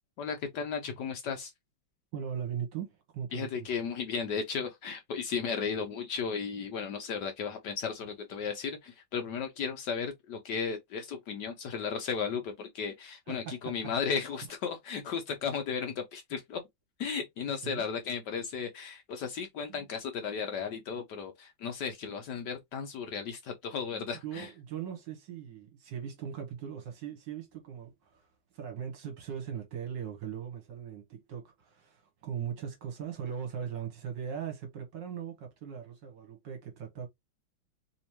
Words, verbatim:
Hola, ¿qué tal Nacho? ¿Cómo estás? Hola, hola, bien, ¿y tú? ¿Cómo te va? Fíjate que muy bien, de hecho, hoy sí me he reído mucho y bueno, no sé, ¿verdad? ¿Qué vas a pensar sobre lo que te voy a decir? Pero primero quiero saber lo que es tu opinión sobre la Rosa de Guadalupe, porque bueno, aquí con mi madre justo, justo acabamos de ver un capítulo y no sé, la verdad que me parece, o sea, sí cuentan casos de la vida real y todo, pero no sé, es que lo hacen ver tan surrealista todo, ¿verdad? Yo, yo no sé si, si he visto un capítulo, o sea, sí, sí he visto como fragmentos, episodios en la tele o que luego me salen en TikTok como muchas cosas, o luego sabes la noticia de, ah, se prepara un nuevo capítulo de La Rosa de Guadalupe que trata